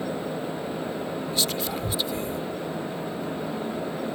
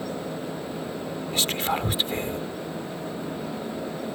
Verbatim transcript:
History follows the view.